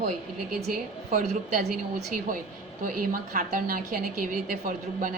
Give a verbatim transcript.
હોય એટલે કે જે ફળદ્રુપતા જેની ઓછી હોય તો એમાં ખાતર નાખી અને કેવી રીતે ફળદ્રુપ બનાવી